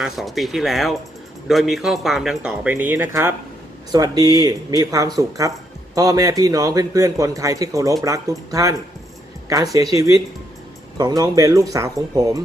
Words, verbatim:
สองปีที่แล้วโดยมีข้อความดังต่อไปนี้นะครับสวัสดีมีความสุขครับพ่อแม่พี่น้องเพื่อนๆคนไทยที่เคารพรักทุกท่านการเสียชีวิตของน้องเบนลูกสาวของผม